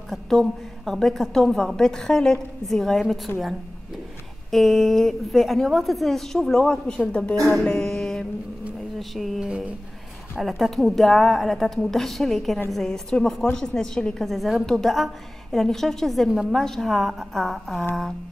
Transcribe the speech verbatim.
כתום, הרבה כתום והרבה תכלת, זה ייראה מצוין. ואני אומרת את זה שוב, לא רק בשביל לדבר על איזושהי, על התת מודע, על התת מודע שלי, כן, על זה stream of consciousness שלי כזה, זרם תודעה, אלא אני חושבת שזה ממש ה...